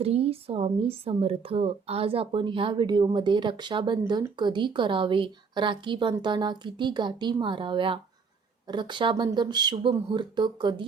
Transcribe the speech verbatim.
श्री स्वामी समर्थ. आज आपण ह्या व्हिडिओमध्ये रक्षाबंधन कधी करावे, राखी बांधताना किती गाठी माराव्या, रक्षाबंधन शुभ मुहूर्त कधी